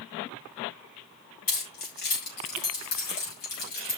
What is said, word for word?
(no speech)